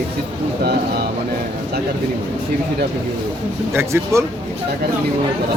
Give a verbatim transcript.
exit pole মানে টাকার বিনিময়ে সেই বিষয়টা আপনি কি এক্সিট পোল টাকার বিনিময়ে করা